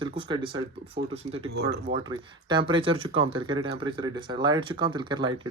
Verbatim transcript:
تیٚلہِ کُس کَرِ ڈِسایڈ فوٹوسِنتھیٹِک واٹرٕے ٹٮ۪مپریچَر چھُ کَم تیٚلہِ کَرِ ٹٮ۪مپریچَرٕے ڈِسایڈ لایٹ چھِ کَم تیٚلہِ کَرِ لایٹٕے